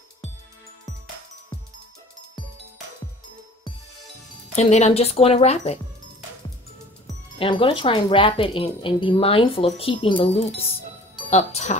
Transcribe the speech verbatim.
And then I'm just going to wrap it. And I'm going to try and wrap it in, and be mindful of keeping the loops up top.